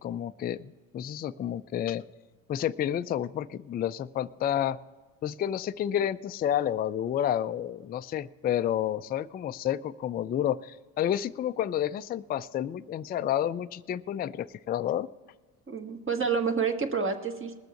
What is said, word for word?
como que, pues eso, como que, pues se pierde el sabor porque le hace falta, pues que no sé qué ingrediente sea, levadura o no sé, pero sabe como seco, como duro. Algo así como cuando dejas el pastel muy encerrado mucho tiempo en el refrigerador. Mm, Pues a lo mejor el que probaste sí